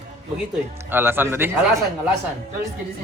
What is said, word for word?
begitu ya? Alasan tadi? Alasan, alasan.